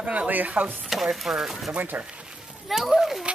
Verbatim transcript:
Definitely a house toy for the winter. No.